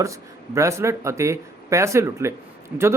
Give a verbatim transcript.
Bracelet ਅਤੇ ਪੈਸੇ ਲੁੱਟ ਲਏ। ਜਦੋਂ